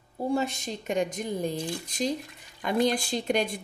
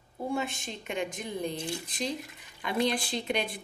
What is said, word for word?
uma xícara de leite. A minha xícara é de